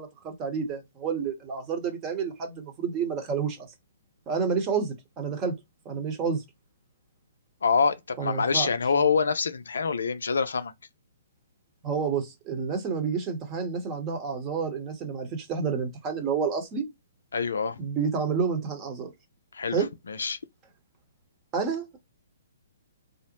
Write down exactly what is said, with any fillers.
انا فكرت عليه ده، هو الاعذار ده بيتعمل لحد المفروض ايه ما دخلهوش اصلا، فانا ماليش عذر، انا دخلته فانا ماليش عذر. اه طب ما فما معلش، يعني هو ينفعش. هو نفس الامتحان ولا ايه؟ مش قادر افهمك. هو بص، الناس اللي ما بيجيش امتحان، الناس اللي عندها اعذار، الناس اللي ما عرفتش تحضر الامتحان اللي هو الاصلي، ايوه اه. بيتعمل لهم امتحان اعذار. حلو. حلو. ماشي. انا